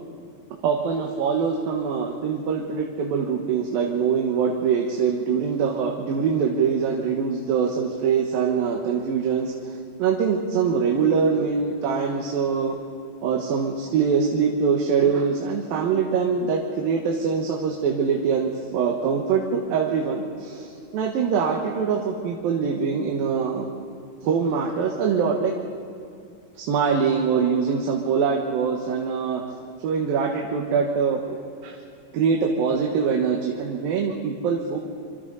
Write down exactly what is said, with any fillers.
often follows some uh, simple predictable routines like knowing what we accept during the uh, during the days and reduce the some stress and uh, confusions. And I think some regular meal times uh, or some sleep, sleep uh, schedules and family time that create a sense of a stability and uh, comfort to everyone. And I think the attitude of a people living in a home matters a lot, like smiling or using some polite words and uh, showing gratitude that uh, create a positive energy. And when people fo-